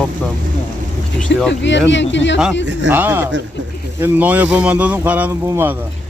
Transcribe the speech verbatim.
Toptam. Bir yere gelip yapıyorsun. Ha. Ben non yapamandım, karadım bulmadı.